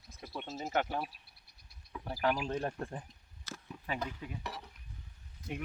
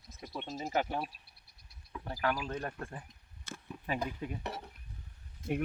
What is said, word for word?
আজকে প্রথম দিন কাটলাম, অনেক আনন্দই লাগতেছে একদিক থেকে।